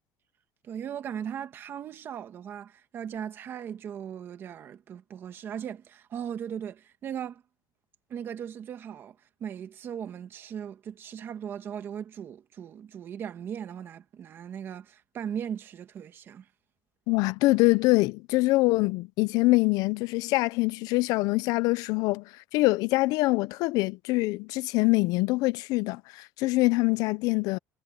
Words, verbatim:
对，因为我感觉它汤少的话，要加菜就有点儿不不合适，而且哦，对对对，那个那个就是最好每一次我们吃就吃差不多之后，就会煮煮煮一点儿面，然后拿拿那个拌面吃，就特别香。哇，对对对，就是我以前每年就是夏天去吃小龙虾的时候，就有一家店我特别就是之前每年都会去的，就是因为他们家店的。